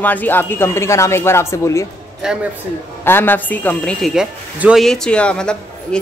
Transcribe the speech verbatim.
कुमार जी, आपकी कंपनी का नाम एक बार आपसे बोलिए। M F C M F C company, ठीक है। जो ये मतलब ये